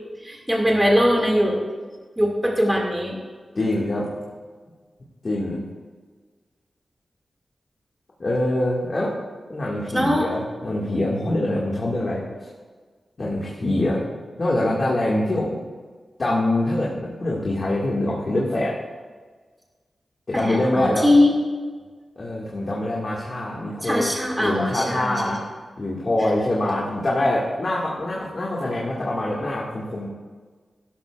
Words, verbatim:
ยังเป็น viral ในยุคยุคปัจจุบันนี้จริงครับจริงเออแล้วหนังผีเนาะอะหนังผีอะเพราะเรื่องอะไรผมชอบเรื่องอะไรหนังผีอะนอกจากรัตดาแรงที่ผมจำถ้าเกิดพูดถึงผีไทยที่ผมนึกออกคือเรื่องแฝดแต่แฝจำเป็นดเรื่องไม่ได้แล้วอ๋อที่เออผมจำไม่ได้มาชานิโคชาชาหรือว่าอ๋อชาชาใช่หรือพลอยเชอร์มานผมจำได้หน้าหน้าหน้าคนแสดงมันจะประมาณหน้าคม